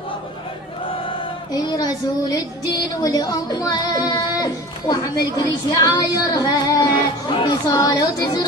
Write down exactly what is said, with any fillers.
اي رسول الدين والامه واعمل كل شي عايرها بصاله